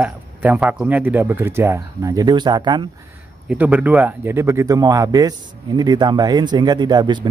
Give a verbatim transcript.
yang vakumnya tidak bekerja. Nah, jadi usahakan itu berdua. Jadi begitu mau habis, ini ditambahin sehingga tidak habis benar.